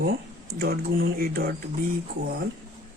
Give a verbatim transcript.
dot গুণন এই dot B equal